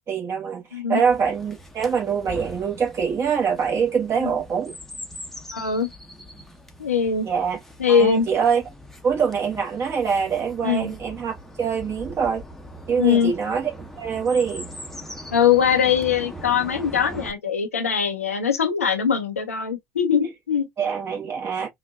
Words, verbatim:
Tiền đâu mà, cái Ừm. đó phải nếu mà nuôi mà dạng nuôi trắc kiểm á là phải kinh tế ổn. Ừ. Thì Dạ. thì À, chị ơi, cuối tuần này em rảnh á hay là để em qua Ừm. em em thăm chơi miếng coi, chứ nghe Ừm. chị nói thấy mê quá đi. Ừ, qua đây coi mấy con chó nhà chị cả đàn vậy, nó sống lại nó mừng cho coi. Dạ, dạ.